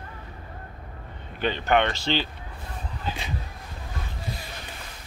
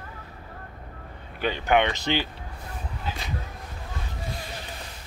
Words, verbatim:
You got your power seat.